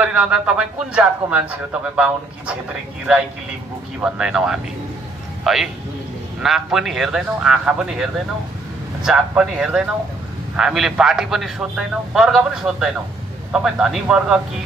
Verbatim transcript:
गरिरहँदा तपाईँ कुन जातको मान्छे हो, तपाईँ बाहुन कि छेत्री कि राई कि लिम्बू कि भन्दैनौँ हामी है। नाक पनि हेर्दैनौँ, आँखा पनि हेर्दैनौँ, जात पनि हेर्दैनौँ, हामीले पार्टी पनि सोध्दैनौँ, वर्ग पनि सोध्दैनौँ। तपाईँ धनी वर्ग कि